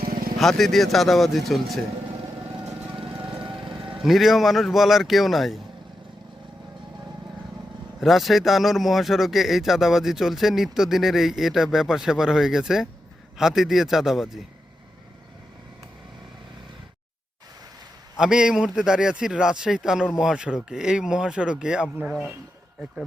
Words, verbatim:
হাতি দিয়ে চাঁদাবাজি চলছে, নিরীহ মানুষ বলার কেউ নাই। রাজশাহী তানোর মহাসড়কে এই চাঁদাবাজি চলছে, নিত্যদিনের এই এটা ব্যাপার স্যাপার হয়ে গেছে, হাতি দিয়ে চাঁদাবাজি। আমি এই মুহূর্তে দাঁড়িয়ে আছি রাজশাহী তানোর মহাসড়কে। এই মহাসড়কে আপনারা একটা